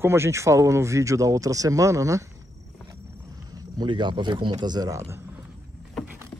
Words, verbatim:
Como a gente falou no vídeo da outra semana, né? Vamos ligar para ver como tá zerada.